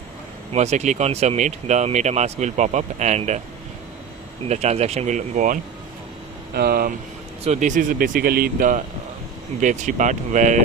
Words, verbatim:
Once I click on submit, the MetaMask will pop up and uh, the transaction will go on. Um, so this is basically the Web three part, where